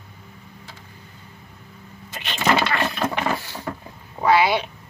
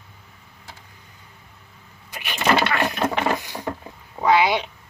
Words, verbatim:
Right?